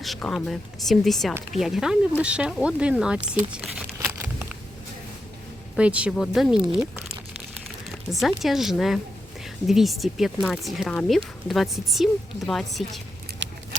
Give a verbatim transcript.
Шками сімдесят п'ять грамів лише одинадцять. Печиво Домінік затяжне двісті п'ятнадцять грамів двадцять сім двадцять.